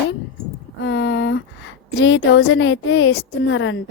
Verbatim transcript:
Three thousand అయితే ఇస్తున్నారంట.